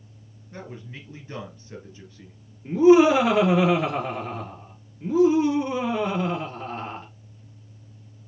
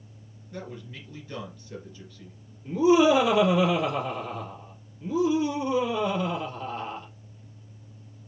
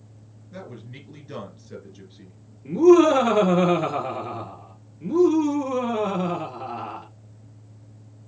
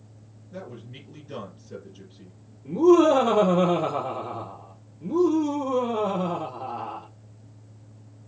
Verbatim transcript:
That was neatly done, said the gypsy. Mwah! Mwah!